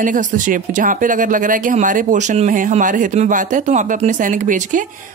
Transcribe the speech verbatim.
सैनिक हस्तक्षेप, जहाँ पे अगर लग रहा है कि हमारे पोर्शन में है, हमारे हित में बात है, तो वहाँ पे अपने सैनिक भेज के